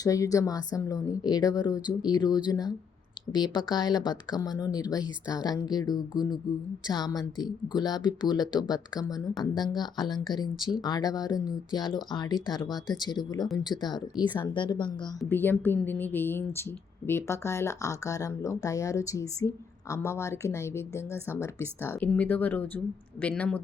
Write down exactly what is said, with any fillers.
ఆశ్వయుజ మాసంలోని ఏడవ రోజు ఈ రోజున వేపకాయల బతుకమ్మను నిర్వహిస్తారు. తంగెడు, గునుగు, చామంతి, గులాబీ పూలతో బతుకమ్మను అందంగా అలంకరించి ఆడవారు నృత్యాలు ఆడి తర్వాత చెరువులో ఉంచుతారు. ఈ సందర్భంగా బియ్యం పిండిని వేయించి వేపకాయల ఆకారంలో తయారు చేసి అమ్మవారికి నైవేద్యంగా సమర్పిస్తారు. ఎనిమిదవ రోజు వెన్న